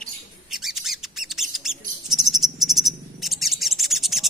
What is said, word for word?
(no speech)